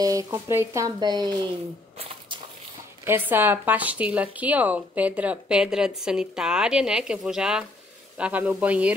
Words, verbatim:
É, comprei também essa pastilha aqui, ó, pedra, pedra sanitária, né? Que eu vou já lavar meu banheiro.